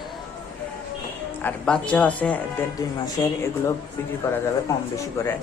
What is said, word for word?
আর বাচ্চা আছে দেড় দুই মাসের, এগুলো বিক্রি করা যাবে কম বেশি করে।